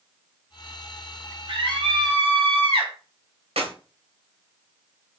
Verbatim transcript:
(no speech)